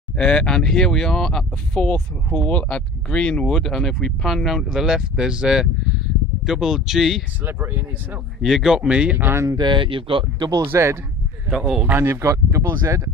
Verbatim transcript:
Uh, and here we are at the fourth hole at Greenwood, and if we pan round to the left, there's uh, Double G. Celebrity in itself. You got me, you and uh, you've got Double Z. And you've got Double Z